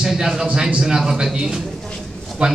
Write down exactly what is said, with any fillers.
Centres dels anys anava repetint